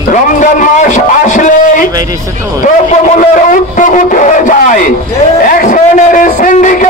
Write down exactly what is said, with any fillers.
রমজান মাস আসলেই দ্রব্যমূল্যের ঊর্ধ্বগতি হয়ে যায়। এক শ্রেণীর সিন্ডিকেট